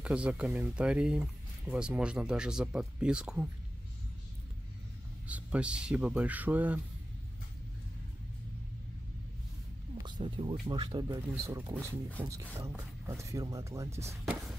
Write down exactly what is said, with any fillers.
за комментарии, возможно, даже за подписку. Спасибо большое. Кстати, вот в масштабе один сорок восемь японский танк от фирмы Atlantis.